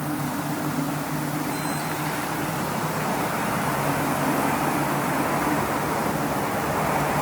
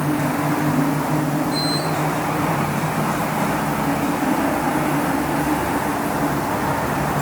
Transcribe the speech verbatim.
(no speech)